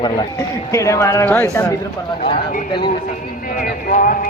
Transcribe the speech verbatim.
Guys,